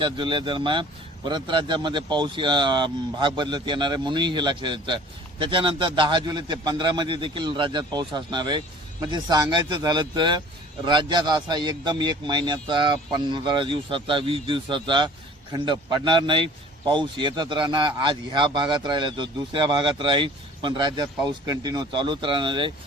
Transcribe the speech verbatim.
जुलै दरम्यान परत राज्यामध्ये पाऊस भाग बदलत येणार आहे म्हणून हे लक्षात येतं. त्याच्यानंतर दहा जुलै ते पंधरा मध्ये देखील राज्यात पाऊस असणार आहे. म्हणजे सांगायचं झालं तर राज्यात असा एकदम एक महिन्याचा, पंधरा दिवसाचा, वीस दिवसाचा खंड पडणार नाही. पाऊस येतच राहणार. आज ह्या भागात राहिला तर दुसऱ्या भागात राहील, पण राज्यात पाऊस कंटिन्यू चालूच राहणार आहे.